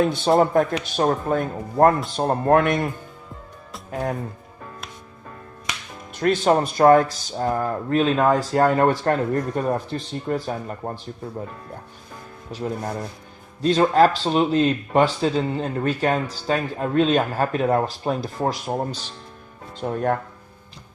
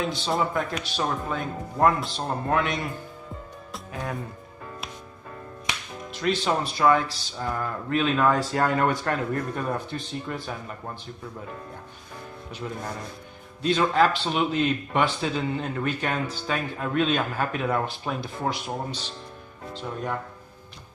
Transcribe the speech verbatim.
The solemn package, so we're playing one solemn warning and three solemn strikes. Uh, really nice. Yeah, I know it's kind of weird because I have two secrets and like one super, but yeah, doesn't really matter. These are absolutely busted in, in the weekend. Thank, I really am happy that I was playing the four solemns. So yeah.